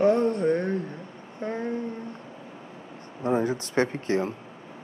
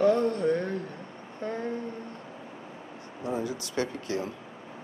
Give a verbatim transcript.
Laranja dos pés pequenos.